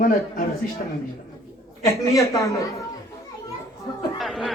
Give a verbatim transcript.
وانا الرصيش تمام. مية تعمل